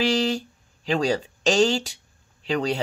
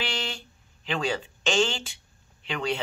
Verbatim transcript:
three, here we have eight, here we have